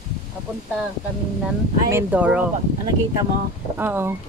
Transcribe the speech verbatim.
Papunta kami ng Mindoro. Ay, nakita mo? Oo.